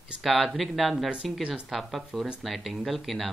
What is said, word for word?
इसका आधुनिक नाम नर्सिंग के संस्थापक फ्लोरेंस नाइटिंगेल के नाम